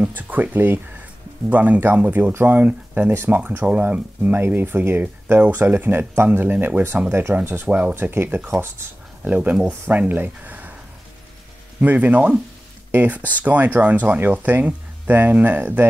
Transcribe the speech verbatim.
to quickly run and gun with your drone, then this smart controller may be for you. They're also looking at bundling it with some of their drones as well to keep the costs a little bit more friendly. Moving on, if Sky drones aren't your thing, then there